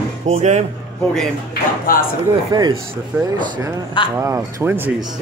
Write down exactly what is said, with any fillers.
Pool game? Pool game. Possibly. Look at the face. The face, yeah. Wow, twinsies.